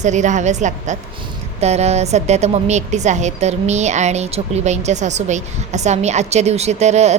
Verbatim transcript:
सरी राहाव्याच लागतात. तर सध्या तर मम्मी एकटीच आहे, तर मी आणि छोकुलीबाईंच्या सासूबाई असं आम्ही आजच्या दिवशी तर